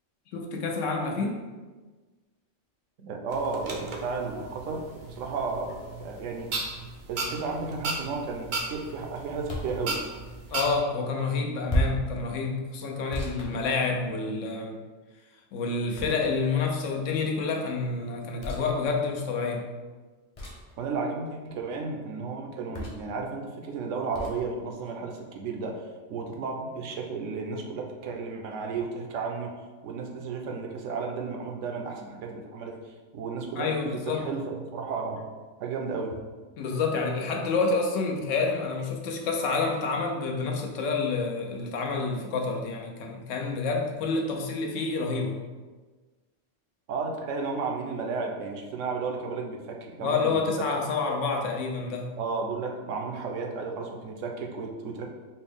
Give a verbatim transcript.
شفت كأس العالم الأخير؟ اه بتاع قطر بصراحة، يعني كأس العالم كان حاسس إن هو كان في في في حاجات كتير قوي. اه هو كان رهيب بأمانة، كان رهيب خصوصا كمان الملاعب وال... والفرق المنافسة والدنيا دي كلها، كان كانت أجواء بجد مش طبيعية. وأنا اللي عجبني كمان إن هو كانوا، يعني عارف أنت فكرة إن دولة عربية بتنظم الحدث الكبير ده وتطلع بالشكل اللي الناس كلها بتتكلم عليه وتحكي عنه، والناس لسه شايفة إن كأس العالم ده اللي معمول ده من أحسن الحاجات اللي اتعملت، والناس كلها أيوه بتحتفل بالظبط. بالحلفة بصراحة. حاجة جامدة قوي. بالظبط، يعني لحد دلوقتي أصلا بيتهيألي أنا ما شفتش كأس عالم اتعمل ب- بنفس الطريقة اللي اللي اتعمل في قطر دي، يعني كان كان بجد كل التفاصيل اللي فيه رهيبة. اه تخيل ان هم عاملين الملاعب، يعني شفت الملعب اللي هو اللي كان بيقول لك بيتفكك ده اه اللي ممكن هو تسعة يتركب. سبعة أربعة تقريبا ده. اه بيقول لك معمول حاويات عادي خلاص ممكن يتفكك ويت- ويتركب